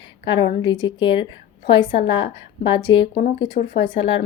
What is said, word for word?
কারণ রিজিকের ফয়সালা বা যে কোনো কিছুর ফয়সালার